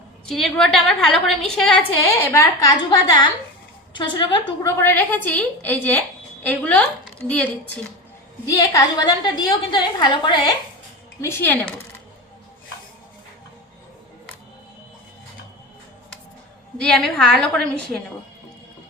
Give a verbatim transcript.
চিনির গুঁড়োটা আমার ভালো করে মিশে গেছে। এবার কাজু বাদাম ছোট ছোট করে টুকরো করে রেখেছি, এই যে এইগুলো দিয়ে দিচ্ছি। দিয়ে কাজু বাদামটা দিয়েও কিন্তু আমি ভালো করে মিশিয়ে নেব। দিয়ে আমি ভালো করে মিশিয়ে নেব।